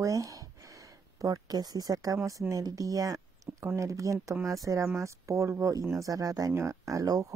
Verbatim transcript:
porque si sacamos en el día con el viento más será más polvo y nos hará daño al ojo.